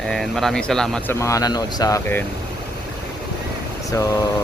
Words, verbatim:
And maraming salamat sa mga nanood sa akin. So